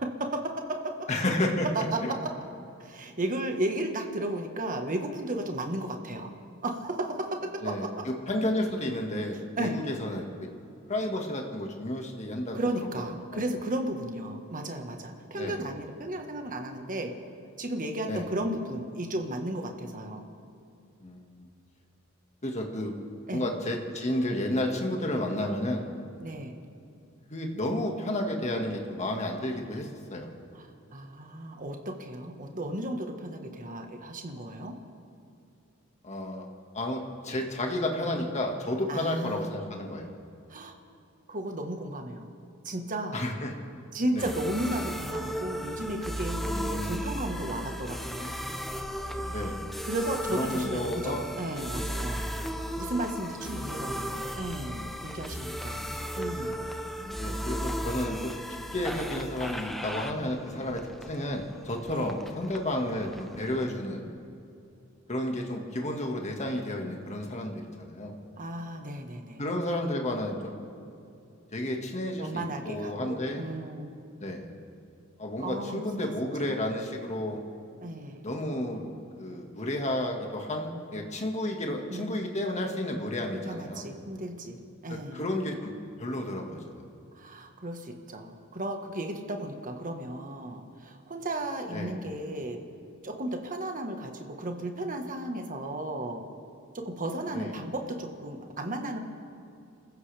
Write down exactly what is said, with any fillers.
이걸 얘기를 딱 들어보니까 외국 분들과 좀 맞는 것 같아요. 네. 그 편견일 수도 있는데 예. 외국에서는 그 프라이버시 같은 걸 중요시 한다고 그러니까. 그러거든요. 그래서 그런 부분이요. 맞아요, 맞아. 편견은 네. 아니에요. 편견이라고 생각은 안 하는데 지금 얘기했던 네. 그런 부분이 좀 맞는 것 같아서요. 음. 그죠. 그 예. 뭔가 제 지인들 옛날 친구들을 만나면은 네. 그게 너무 편하게 대하는 게 좀 마음에 안 들기도 했었어요. 아 어떻게요? 어 또 어느 정도로 편하게 대화하시는 거예요? 어 아무 제 자기가 편하니까 저도 편할 거라고 아. 생각하는 거예요. 그거 너무 공감해요. 진짜, 진짜 네. 너무나도 공감하고 요즘에 그게 너무 공감하는 것 같더라고요. 네. 그래서 저도 그런 부분에 조심해요. 엄청. 있어서 예. 무슨 말씀인지 충분히 이해가 예. 얘기하시는 게. 음. 네. 그래서 저는 좀 깊게 사귀는 사람이 있다고 하면 그 사람의 특징은 저처럼 상대방을 좀 배려해 주는 그런 게 좀 기본적으로 내장이 되어 있는 그런 사람들 있잖아요. 아 네네네. 그런 사람들과는 좀 되게 친해질 수 원만하게 있고 가고. 한데 음. 네. 아 뭔가 어. "친군데 뭐 그래?"라는 식으로 예. 너무 그 무례하기도 한 그냥 친구이기로 친구이기 때문에 할 수 있는 무례함이 있잖아요. 불편하지. 힘들지. 그 예. 그런 게 좀 별로더라고요 저는. 그럴 수 있죠. 그러 그렇게 얘기 듣다 보니까 그러면 혼자 있는 네. 게 쪼끔 더 편안함을 가지고 그런 불편한 상황에서 쪼끔 벗어나는 네. 방법도 쪼끔 안 만나는